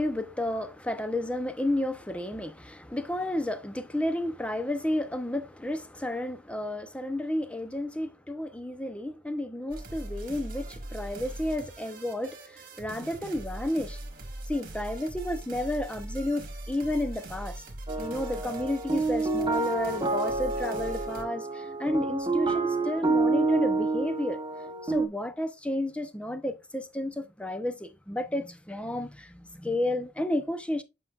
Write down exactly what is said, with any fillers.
with the fatalism in your framing, because declaring privacy a myth risks surren- uh, surrendering agency too easily and ignores the way in which privacy has evolved rather than vanished. See, privacy was never absolute even in the past. You know, the communities were smaller, gossip traveled fast, and institutions still monitored behavior. So, what has changed is not the existence of privacy, but its form, scale, and negotiation.